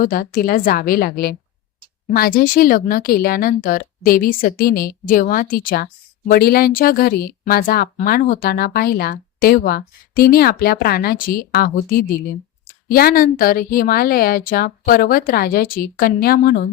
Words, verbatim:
विरोधात तिला जावे लागले. माझ्याशी लग्न केल्यानंतर देवी सतीने जेव्हा तिच्या वडिलांच्या घरी माझा अपमान होताना पाहिला तेव्हा तिने आपल्या प्राणाची आहुती दिली. यानंतर हिमालयाच्या पर्वतराजाची कन्या म्हणून